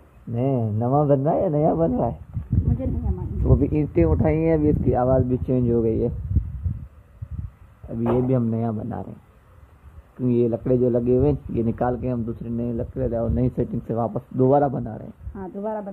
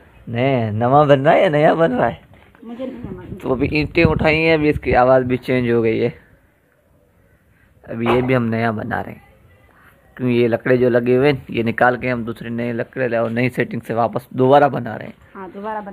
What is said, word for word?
नहीं नवा बन रहा है या नया बन रहा है? मुझे नहीं मालूम। तो अभी ईंटें उठाई हैं, अभी इसकी आवाज़ भी चेंज हो गई है। अभी ये भी हम नया बना रहे हैं, क्योंकि ये लकड़े जो लगे हुए हैं ये निकाल के हम दूसरे नए लकड़े और नई सेटिंग से वापस दोबारा बना रहे हैं। हाँ दोबारा